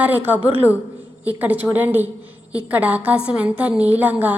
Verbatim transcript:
అరే కబుర్లు ఇక్కడ చూడండి, ఇక్కడ ఆకాశం ఎంత నీలంగా